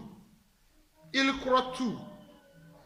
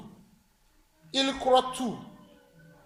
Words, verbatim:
Il croit tout.